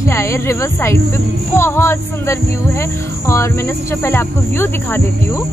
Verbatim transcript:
आए river side पे, बहुत सुंदर व्यू है और मैंने सोचा पहले आपको व्यू दिखा देती हूँ।